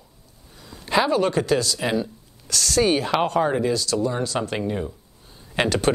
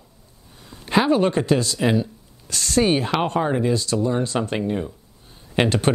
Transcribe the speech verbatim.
Have a look at this and see how hard it is to learn something new and to put